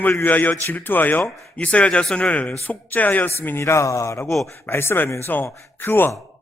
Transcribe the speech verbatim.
을 위하여 질투하여 이스라엘 자손을 속죄하였음이니라 라고 말씀하면서 그와